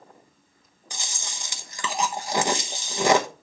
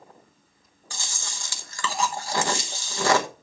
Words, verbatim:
(no speech)